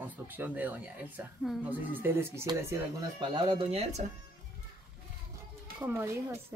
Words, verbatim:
construcción de doña Elsa. Uh-huh. No sé si usted les quisiera decir algunas palabras, doña Elsa. Como dijo,